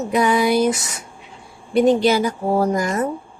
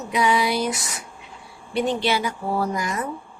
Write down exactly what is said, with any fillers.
Guys, binigyan ako ng